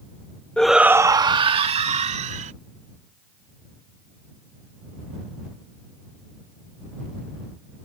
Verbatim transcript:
(no speech)